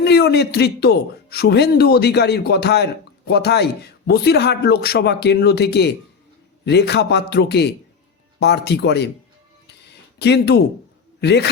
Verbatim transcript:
কেন্দ্রীয় নেতৃত্ব শুভেন্দু অধিকারীর কথার কথায় বসিরহাট লোকসভা কেন্দ্র থেকে রেখা পাত্রকে প্রার্থী করে, কিন্তু রেখা